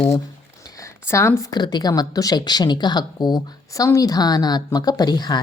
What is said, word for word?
ಸಾಂಸ್ಕೃತಿಕ ಮತ್ತು ಶೈಕ್ಷಣಿಕ ಹಕ್ಕು, ಸಂವಿಧಾನಾತ್ಮಕ ಪರಿಹಾರ.